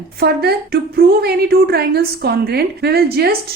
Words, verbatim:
Further, to prove any two triangles congruent, we will just